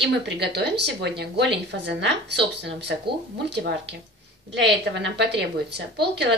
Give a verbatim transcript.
И мы приготовим сегодня голень фазана в собственном соку в мультиварке. Для этого нам потребуется полкилограмма